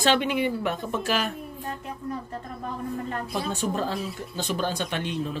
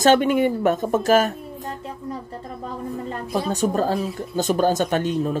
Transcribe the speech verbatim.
Sabi ni ba kapag ka dati ako nagtatrabaho naman lagi pag nasubraan nasubraan sa talino